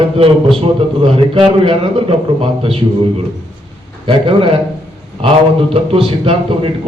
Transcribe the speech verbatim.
ಬಸವ ತತ್ವದ ಹರಿಕಾರರು ಯಾರಂದ್ರೆ ಡಾಕ್ಟರ್ ಮಹಾಂತ ಶಿವಯೋಗಿಗಳು. ಯಾಕಂದ್ರೆ ಆ ಒಂದು ತತ್ವ ಸಿದ್ಧಾಂತವನ್ನು ಇಟ್ಕೊಂಡು